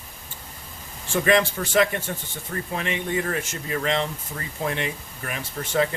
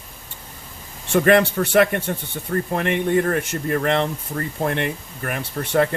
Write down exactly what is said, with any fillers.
So grams per second, since it's a three point eight liter, it should be around three point eight grams per second.